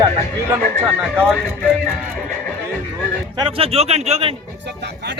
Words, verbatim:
sir ఒకసారి జోకండి జోకండి